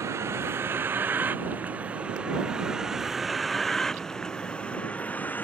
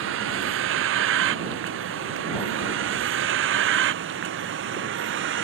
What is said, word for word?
(no speech)